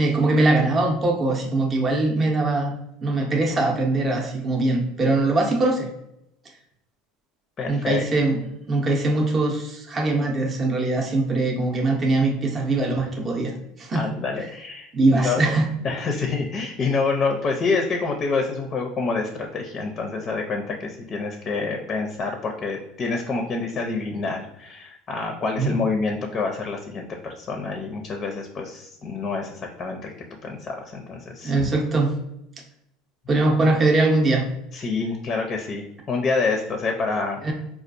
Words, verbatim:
Eh, como que me la ganaba un poco, así como que igual me daba, no me pereza aprender así como bien, pero lo básico lo sé. Nunca Perfecto. hice, nunca hice muchos jaque mates, en realidad siempre como que mantenía mis piezas vivas lo más que podía. Ándale. Vivas. No, sí, y no, no, pues sí, es que como te digo, este es un juego como de estrategia, entonces se de cuenta que sí tienes que pensar porque tienes como quien dice adivinar ah, cuál es el Mm. movimiento que va a hacer la siguiente persona y muchas veces pues no es exactamente el que tú pensabas, entonces Exacto. Podríamos jugar ajedrez algún día. sí, claro que sí, un día de estos, ¿eh? Para, Eh,